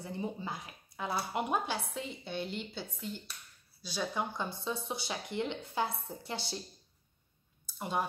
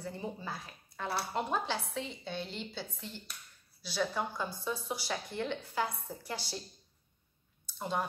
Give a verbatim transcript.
les animaux marins. Alors, on doit placer euh, les petits jetons comme ça sur chaque île, face cachée. On doit